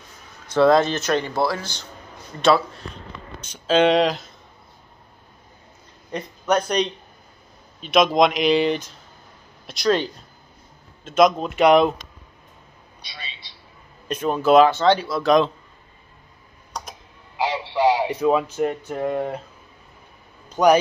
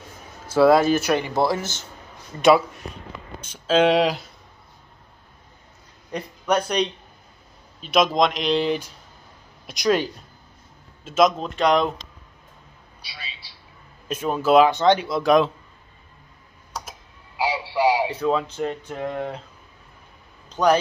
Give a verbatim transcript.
So there are your training buttons. Don't. Uh, if let's say your dog wanted a treat, the dog would go treat. If you want to go outside, it will go outside. If you wanted to play.